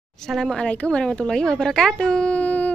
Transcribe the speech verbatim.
Assalamualaikum warahmatullahi wabarakatuh.